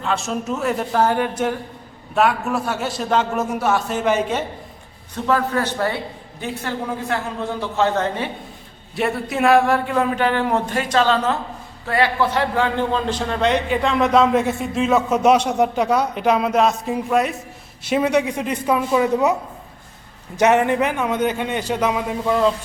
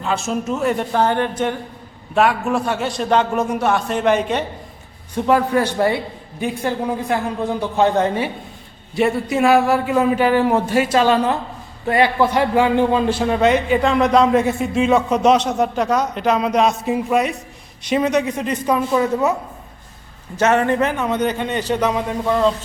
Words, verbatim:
Version two এই যে টায়ারের যে দাগগুলো থাকে সে দাগগুলো কিন্তু আছে এই বাইকে। সুপার ফ্রেশ বাইক, ডিস্কের কোনো কিছু এখন পর্যন্ত ক্ষয় যায়নি, যেহেতু তিন হাজার কিলোমিটারের মধ্যেই চালানো, তো এক কথায় ব্র্যান্ড নিউ কন্ডিশনের বাইক। এটা আমরা দাম রেখেছি দুই লক্ষ দশ হাজার টাকা, এটা আমাদের আস্কিং প্রাইস, সীমিত কিছু ডিসকাউন্ট করে দেবো। যারা নেবেন আমাদের এখানে এসে দামাদামি করার অপশন